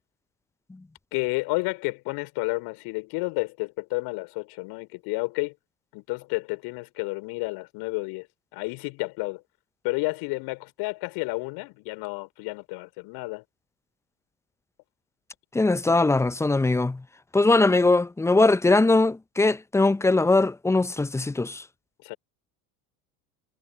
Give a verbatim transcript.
Que, oiga, que pones tu alarma así de quiero des- despertarme a las ocho, ¿no? Y que te diga, ok, entonces te, te tienes que dormir a las nueve o diez. Ahí sí te aplaudo. Pero ya si de me acosté a casi a la una, ya no, pues ya no te va a hacer nada. Tienes toda la razón, amigo. Pues bueno, amigo, me voy retirando que tengo que lavar unos trastecitos.